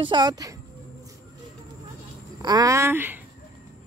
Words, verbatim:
South. Ah.